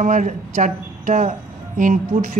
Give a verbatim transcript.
আমার চারটা ইনপুট